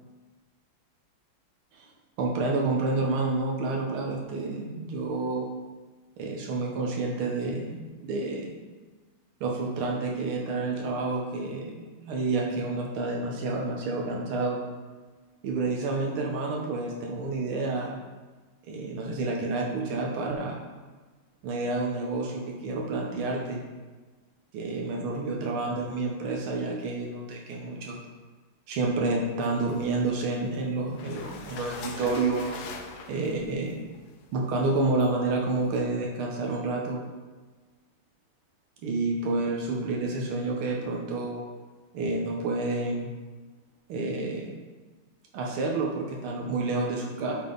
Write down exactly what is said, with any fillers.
Comprendo, comprendo, hermano, no, claro, claro, este, yo eh, soy muy consciente de, de lo frustrante que es estar en el trabajo, que hay días que uno está demasiado, demasiado cansado. Y precisamente, hermano, pues tengo una idea, eh, no sé si la quieras escuchar, para una idea de un negocio que quiero plantearte, que mejor yo trabajando en mi empresa, ya que noté que muchos siempre están durmiéndose en, en los, en los- en los escritorios, eh, eh, buscando como la manera como que de descansar un rato y poder suplir ese sueño que de pronto eh, no pueden eh, hacerlo porque están muy lejos de sus casas.